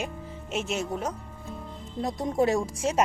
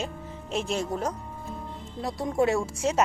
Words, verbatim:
এই যে এগুলো নতুন করে উঠছে।